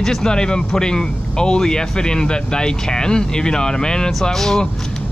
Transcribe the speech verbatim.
just not even putting all the effort in that they can, if you know what I mean. And it's like, well,